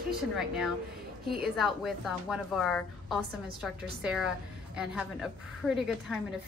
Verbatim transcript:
right now. He is out with um, one of our awesome instructors, Sarah, and having a pretty good time in a